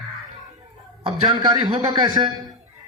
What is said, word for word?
अब जानकारी होगा कैसे?